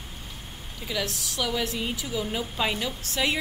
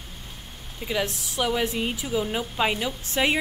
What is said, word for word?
Take it as slow as you need to. Go note by note. Say your